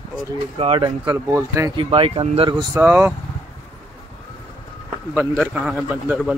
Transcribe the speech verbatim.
और ये guard uncle बोलते हैं कि बाइक अंदर घुसाओ। बंदर कहाँ है? बंदर बंदर